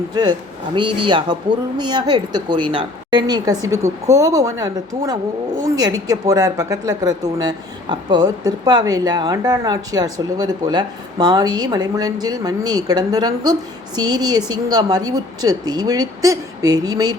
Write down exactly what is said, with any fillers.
என்று அமைதியாக பொறுமையாக எடுத்து கூறினார். இரண்யகசிபுக்கு கோபம் வந்து அந்த தூணை ஓங்கி அடிக்க போறார், பக்கத்தில் இருக்கிற தூணை. அப்போ திருப்பாவையில் ஆண்டாள் நாச்சியார் சொல்லுவது போல, மாறி மலைமுழஞ்சில் மண்ணி கிடந்துறங்கும் சீரிய சிங்கம் அறிவுற்று தீவிழித்து வெறிமை